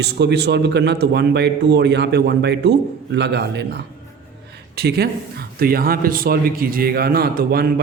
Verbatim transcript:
इसको भी सॉल्व करना तो वन बाई टू और यहाँ पे वन बाई टू लगा लेना, ठीक है। तो यहाँ पे सॉल्व कीजिएगा ना तो वन